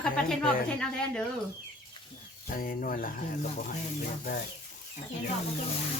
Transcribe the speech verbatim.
ข้าประเทศว่าประเทศเอาแทนเด้ออันนี้นวลละหาก็บ่ให้เรียบได้ประเทศว่าประเทศ